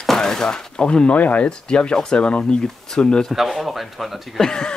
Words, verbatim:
Alter, auch eine Neuheit. Die habe ich auch selber noch nie gezündet. Ich habe auch noch einen tollen Artikel.